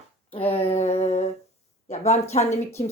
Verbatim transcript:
Ee, ya ben kendimi kimse